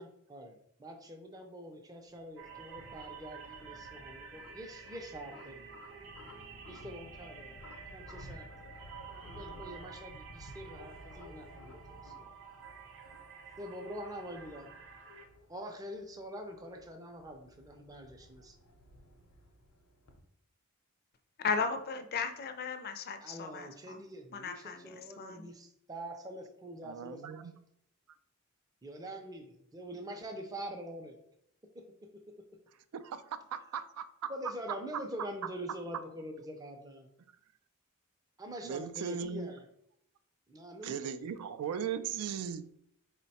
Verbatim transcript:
آره بچه بودم با یکی از شرایطی که ما برگردیم به اصفهان یه یه شرطه اشتباه کردم هم چه شرط با یه مشهد بیست دقیقه حرف بزنیم نفهمید سه باب راه نمایی میدم آقا خیلی سالم این کارا کردم و قبول شدم برجشی نیست الان به ده دقیقه مشهد صحبت کن ما نفهمیم اصفهانی ده سال از پونزده سال از یادم میده زبونی مشهدی فرق مونه خودش آدم نمیتونم اینجوری صحبت بکنم مثل قبلا اما شاید قلقی نه قلقی خودتی